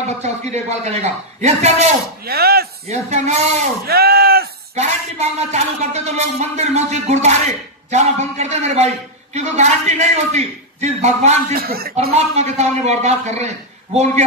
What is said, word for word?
बच्चा उसकी देखभाल करेगा। यस या नो? यस। यस या नो? यस। गारंटी मांगना चालू करते तो लोग मंदिर मस्जिद गुरुद्वारे जाना बंद करते मेरे भाई, क्योंकि गारंटी नहीं होती। जिस भगवान जिस परमात्मा के सामने वो अरदास कर रहे हैं वो उनकी